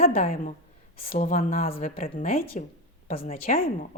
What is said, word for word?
Гадаємо, слова назви предметів позначаємо